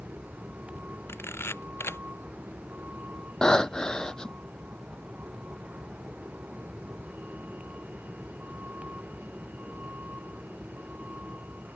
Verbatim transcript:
(no speech)